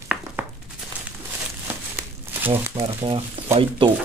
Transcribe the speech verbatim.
Oh, merknya Faito.